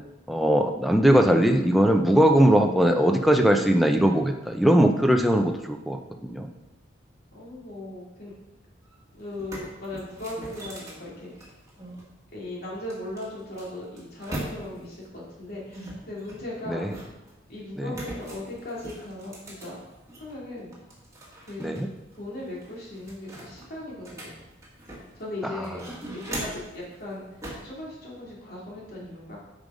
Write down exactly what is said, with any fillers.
어 남들과 달리 이거는 무과금으로 한번 어디까지 갈 수 있나 이뤄 보겠다. 이런 목표를 세우는 것도 좋을 것 같거든요. 어 그 그 맞아요. 무과금이라는 뭔가 이렇게 어 이 남들 몰라줘 들어도 이 자랑스러움이 있을 것 같은데 근데 문제가 네. 이 네. 무과금이 어디까지 가나 그러니까 하면은 그 네. 돈을 메꿀 수 있는 게 그 시간이거든요. 저는 이제 아. 이때까지 약간 조금씩 조금씩 과금했던 이유가